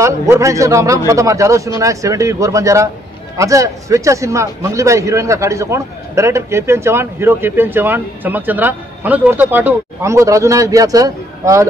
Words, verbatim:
गोरफाइन से राम राम मतलब जादव सुनु नायक सेवेंटी गोर बंजारा आज स्वेच्छा सिनेमा मंगलीबाई हिरोइन का काढी कोण डायरेक्टर केपीएन चव्हाण हीरो केपीएन चव्हाण चमक चंद्रा मनोज ओरतो पाटू आमगोत राजू नायक दियाचं